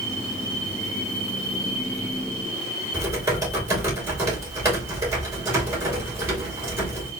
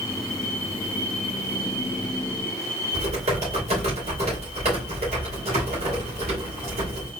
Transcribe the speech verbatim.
(no speech)